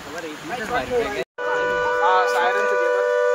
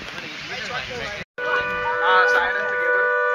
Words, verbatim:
Siren together.